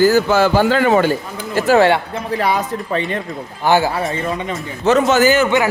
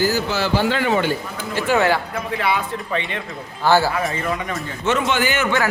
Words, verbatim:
ഇത് പന്ത്രണ്ട് മോഡല് എത്ര വില? നമുക്ക് ലാസ്റ്റ് ഒരു പതിനേഴ് രൂപ ആകാം. ഹീറോണ്ടന്റെ വണ്ടിയാണ്. വെറും പതിനേഴ് രൂപ